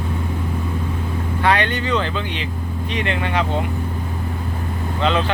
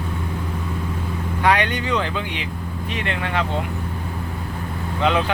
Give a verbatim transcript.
ถ่ายรีวิวให้เบิ่งอีกที่หนึ่งนะครับผมว่ารถ